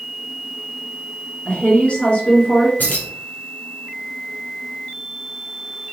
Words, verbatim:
A hideous husband for it?